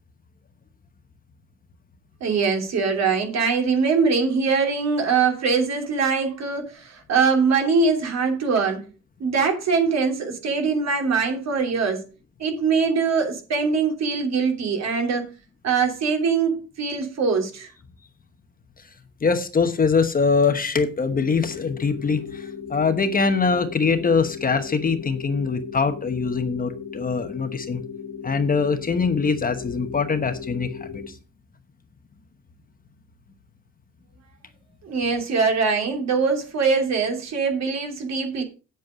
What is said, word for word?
Yes, you're right. I remembering hearing uh, phrases like uh, uh, money is hard to earn. That sentence stayed in my mind for years. It made uh, spending feel guilty and uh, uh, saving feel forced. Yes, those phrases uh, shape uh, beliefs uh, deeply. Uh, they can uh, create a scarcity thinking without uh, using not, uh, noticing, and uh, changing beliefs as is important as changing habits. Yes, you are right. Those phrases shape beliefs deeply.